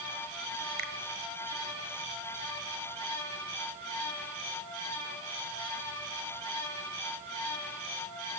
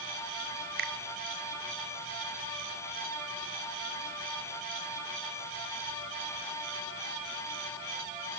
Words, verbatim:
(no speech)